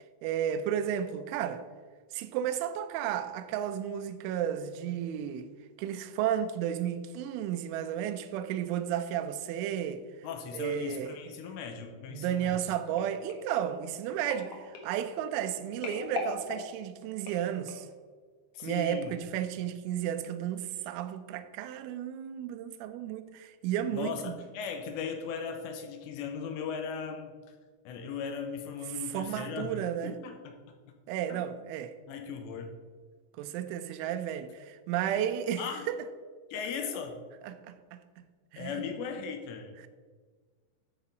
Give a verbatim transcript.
É, por exemplo, cara, se começar a tocar aquelas músicas de aqueles funk dois mil e quinze, mais ou menos, tipo aquele Vou Desafiar Você, Nossa, isso, é- isso pra mim é é, ensino médio. Meu ensino Daniel médio. Saboy. Então, ensino médio. Aí o que acontece? Me lembra aquelas festinhas de quinze anos. Minha época de Sim. festinha de quinze anos que eu dançava pra caramba, dançava muito. Ia muito. Nossa, é, que daí tu era festa de quinze anos, o meu era, era- eu era me formando no terceiro ano. Formatura, né? É, não, é. Ai, que horror. Com certeza, você já é velho. Mas. Ah, que é isso? É amigo ou é hater?